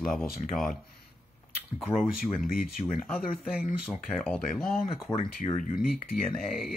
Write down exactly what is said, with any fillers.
levels, and God grows you and leads you in other things, okay, all day long, according to your unique D N A